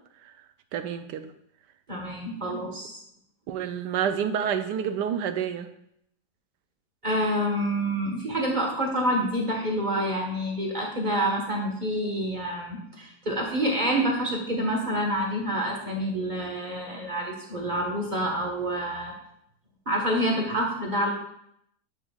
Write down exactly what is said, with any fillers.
تمام كده. تمام خلاص. والمعازيم بقى عايزين نجيب لهم هدايا. آمم، في حاجات بقى أفكار طالعة جديدة حلوة، يعني بيبقى كده مثلًا في بتبقى في علبة خشب كده مثلًا عليها أسامي ال العريس والعروسة، أو عارفة اللي هي بالحفر ده على